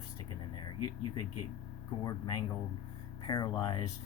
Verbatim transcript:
sticking in there. You, you could get gored, mangled, paralyzed,